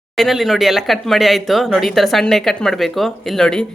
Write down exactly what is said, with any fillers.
Finally ನೋಡಿ ಎಲ್ಲ cut ಮಾಡಿ ಆಯಿತು ನೋಡಿ, ಈ ಥರ ಸಣ್ಣ ಕಟ್ ಮಾಡಬೇಕು. ಇಲ್ಲಿ ನೋಡಿ